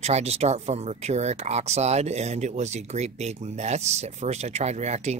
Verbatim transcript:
Tried to start from mercuric oxide and it was a great big mess. At first I tried reacting